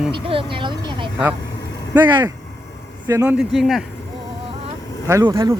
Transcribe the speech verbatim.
ปิดเทอมไงเราไม่มีอะไรครับได้ไงเสียนนท์จริงๆนะถ่ายรูปถ่ายรูป